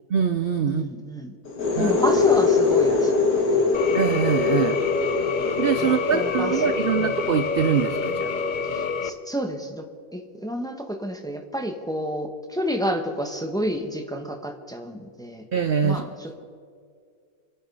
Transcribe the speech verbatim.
うんうんうん。うんうん。うん、バスはすごい安くって、ええええええ。で、そのバスで、バス、はいろんなとこ行ってるんですか、じゃあ。そうです。どい、いろんなとこ行くんですけど、やっぱりこう、距離があるとこはすごい時間かかっちゃうんで、ええ、まあ、ちょっと